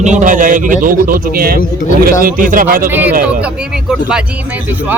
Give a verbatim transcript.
नहीं उठाया जाएगा क्योंकि दो गुट हो चुके हैं, तीसरा फायदा तो नहीं उठाएगा। कभी भी गुटबाजी में विश्वास